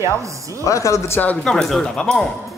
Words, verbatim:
Realzinho. Olha a cara do Thiago. Não, mas eu tava bom.